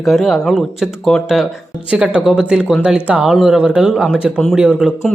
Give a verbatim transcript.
இருக்காரு. அதனால் உச்ச கோட்டை உச்சக்கட்ட கோபத்தில் கொந்தளித்த ஆளுநர் அவர்கள் அமைச்சர் பொன்முடி அவர்களுக்கும்